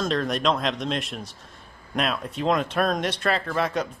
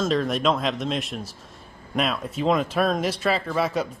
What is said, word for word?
under and they don't have the emissions. Now, if you want to turn this tractor back up to